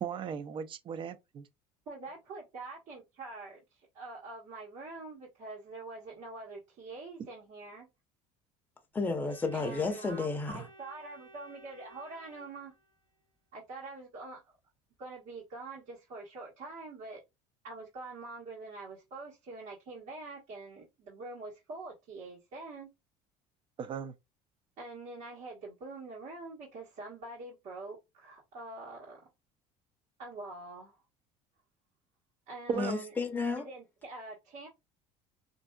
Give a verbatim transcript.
Why? What what happened? Because I put Doc in charge uh, of my room because there wasn't no other T As in here. And it was about and, yesterday, um, huh? I thought I was only going to... Hold on, Uma. I thought I was going to be gone just for a short time, but I was gone longer than I was supposed to, and I came back, and the room was full of T As then. Uh-huh. And then I had to boom the room because somebody broke uh, a law. Um, May I speak now? And then uh, Tam